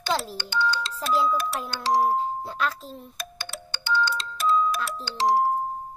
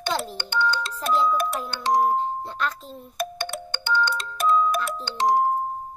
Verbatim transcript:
Actually, sabihan ko po kayo ng, ng aking, aking